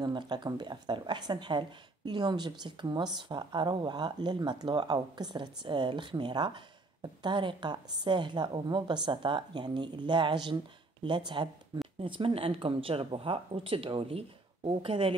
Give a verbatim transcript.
نلقاكم بأفضل وأحسن حال. اليوم جبت لكم وصفة روعة للمطلوع أو كسرة الخميرة بطريقة سهلة ومبسطة، يعني لا عجن لا تعب. نتمنى أنكم تجربوها وتدعوا لي، وكذلك